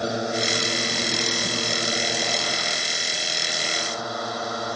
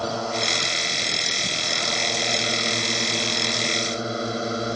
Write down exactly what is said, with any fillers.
(no speech)